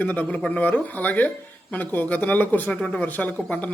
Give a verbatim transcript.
కింద డబ్బులు పడినవారు, అలాగే మనకు గత నెలలో కురిసినటువంటి వర్షాలకు పంట